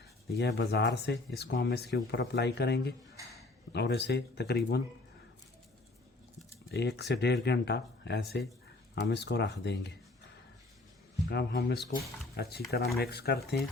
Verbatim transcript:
यह बाज़ार से, इसको हम इसके ऊपर अप्लाई करेंगे और इसे तकरीबन एक से डेढ़ घंटा ऐसे हम इसको रख देंगे। अब हम इसको अच्छी तरह मिक्स करते हैं।